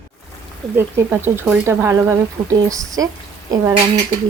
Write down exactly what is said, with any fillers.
দেখতেই পাচ্ছ ঝোলটা ভালোভাবে ফুটে এসছে। এবার আমি এতে